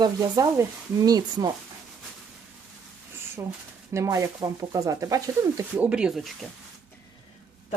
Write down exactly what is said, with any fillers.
Зав'язали міцно, що немає як вам показати. Бачите, ну такі обрізочки.